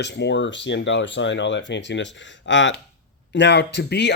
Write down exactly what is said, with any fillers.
There's more C M dollar sign, all that fanciness. Uh, now, to be